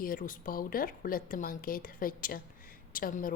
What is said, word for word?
የሩዝ ፓውደር ሁለት ማንኪያ የተፈጨ ጨምሮ